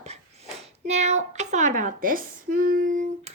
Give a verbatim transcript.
Now, I thought about this. Hmm,